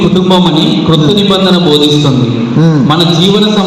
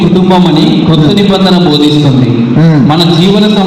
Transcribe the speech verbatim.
కుటుంబం అని కొత్త నిబంధన బోధిస్తుంది. మన జీవన